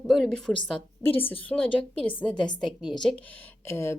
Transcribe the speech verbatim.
Böyle bir fırsat. Birisi sunacak, birisi de destekleyecek.